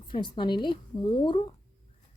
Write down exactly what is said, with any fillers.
friends ನಾನಿಲ್ಲಿ ಮೂರು